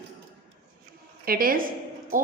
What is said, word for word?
It is